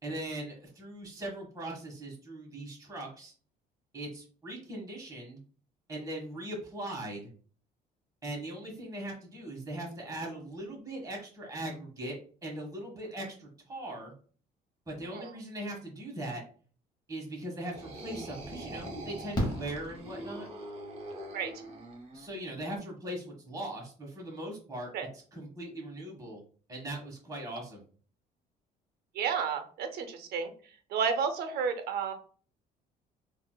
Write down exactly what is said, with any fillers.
And then through several processes through these trucks, it's reconditioned and then reapplied. And the only thing they have to do is they have to add a little bit extra aggregate and a little bit extra tar. But the only reason they have to do that is because they have to replace something. You know, they tend to wear and whatnot. Right. So, you know, they have to replace what's lost. But for the most part, right. It's completely renewable. And that was quite awesome. Yeah, that's interesting. Though I've also heard uh,